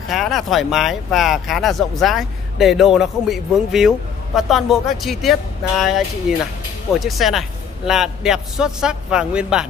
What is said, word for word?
khá là thoải mái và khá là rộng rãi để đồ nó không bị vướng víu. Và toàn bộ các chi tiết này anh chị nhìn này của chiếc xe này là đẹp xuất sắc và nguyên bản